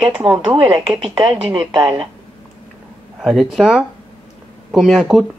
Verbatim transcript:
Katmandou est la capitale du Népal. Alexa, combien coûte